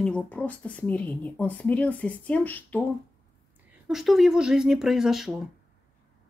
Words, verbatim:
У него просто смирение. Он смирился с тем, что, ну, что в его жизни произошло.